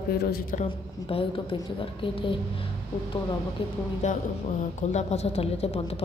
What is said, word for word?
फिर उसी तरह बैग तो पिंच करके तो उत्तों दब के पूरी का खुलदा पासा थल्ले तो बंद